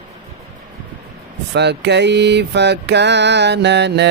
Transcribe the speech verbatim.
فكيف كان